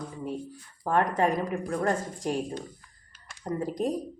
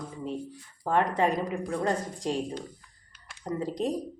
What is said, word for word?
ఉంటుంది. వాటర్ తాగినప్పుడు ఇప్పుడు కూడా స్కిప్ చేయొద్దు. అందరికీ